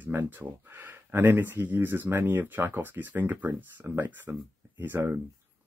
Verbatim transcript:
his mentor. And in it he uses many of Tchaikovsky's fingerprints and makes them his own.